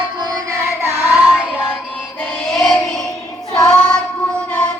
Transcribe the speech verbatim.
गुणदायिनी देवी सद्गुण